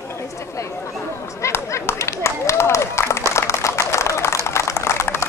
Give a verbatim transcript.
Mr. Float.